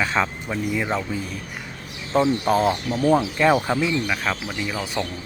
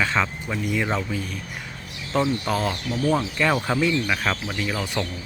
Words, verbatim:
นะครับวันนี้เรามีต้นตอมะม่วงแก้วขมิ้นนะครับวันนี้เราส่ง